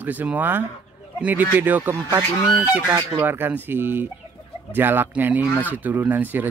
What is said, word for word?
Oke semua, ini di video keempat ini kita keluarkan si jalaknya, ini masih turunan si